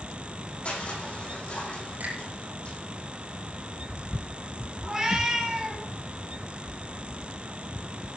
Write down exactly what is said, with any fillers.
(no speech)